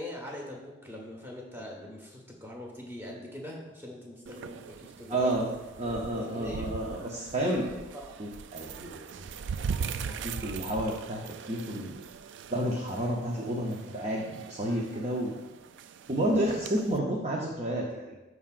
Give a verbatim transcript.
علقة ابوك لما فاهم انت لما فاتورة الكهرباء بتيجي قد كده عشان انت مستخدم التكييف. اه اه اه اه بس فاهم التكييف الهواء بتاع التكييف درجة الحرارة بتاعت الأوضة لما تبقى قاعد صيف كده و... وبرضه يا أخي الصيف مربوط معاه ذكريات.